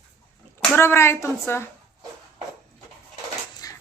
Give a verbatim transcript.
बरोबर आहे तुमचं.